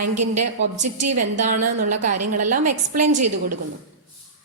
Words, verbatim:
ബാങ്കിന്റെ ഒബ്ജക്റ്റീവ് എന്താണ് എന്നുള്ള കാര്യങ്ങളെല്ലാം എക്സ്പ്ലെയിൻ ചെയ്തു കൊടുക്കുന്നു.